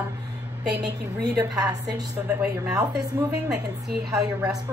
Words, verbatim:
They make you read a passage so that way your mouth is moving. They can see how your respiration